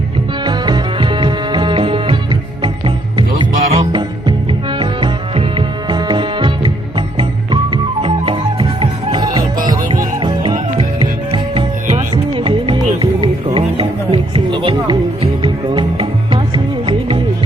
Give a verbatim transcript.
Terus bareng. Apa?